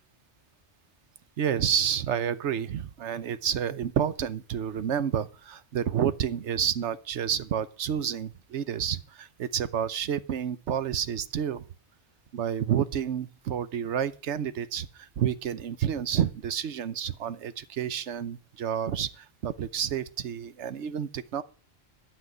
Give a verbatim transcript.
Yes, I agree. And it's uh, important to remember that voting is not just about choosing leaders, it's about shaping policies too. By voting for the right candidates, we can influence decisions on education, jobs, public safety, and even technology.